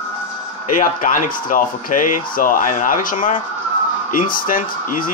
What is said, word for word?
Ihr habt gar nichts drauf, okay? So, einen habe ich schon mal. Instant, easy.